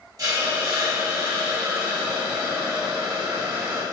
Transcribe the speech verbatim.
(no speech)